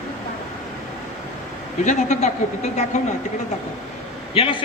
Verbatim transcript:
तुझ्याच हातात दाखव, तिथं दाखव ना, तिकडे दाखव. याला